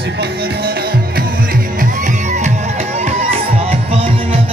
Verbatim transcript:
Sifatlarına